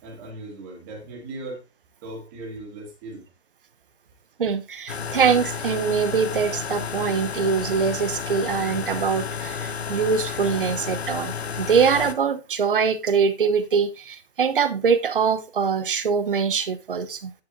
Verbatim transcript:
and unusual. Definitely your top tier useless skill. Hmm. Thanks, and maybe that's the point. Useless skills aren't about usefulness at all. They are about joy, creativity, and a bit of uh, showmanship also.